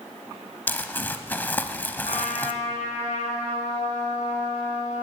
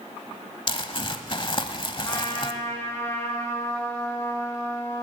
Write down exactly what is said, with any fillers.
(no speech)